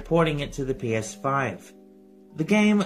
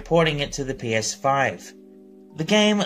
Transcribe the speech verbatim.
porting it to the P S five. The game